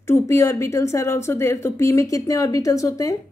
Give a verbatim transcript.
To P orbitals are also there. तो p में कितने ऑर्बिटल्स होते हैं?